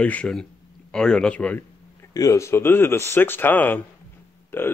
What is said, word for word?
Oh yeah, that's right. Yeah, so this is the sixth time